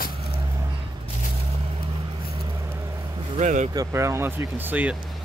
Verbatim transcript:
There's a red oak up there. I don't know if you can see it.